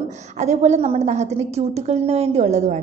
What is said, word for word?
അതേപോലെ നമ്മുടെ നഖത്തിൻ്റെ ക്യൂട്ടിക്കിളിന് വേണ്ടിയുള്ളതുമാണ്.